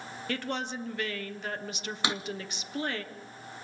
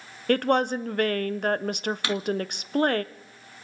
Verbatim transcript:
It was in vain that Mister Fulton explained